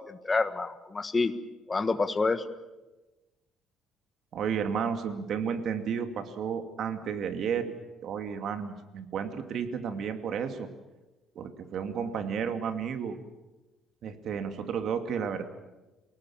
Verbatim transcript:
entrar, hermano. ¿Cómo así? ¿Cuándo pasó eso? Oye, hermano, según tengo entendido, pasó antes de ayer. Oye, hermano, me encuentro triste también por eso, porque fue un compañero, un amigo, este, nosotros dos que la verdad